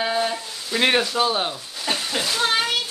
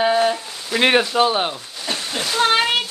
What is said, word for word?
Uh, we need a solo.